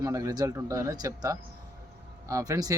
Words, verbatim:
మనకు రిజల్ట్ ఉంటుంది అనేది చెప్తా ఫ్రెండ్స్.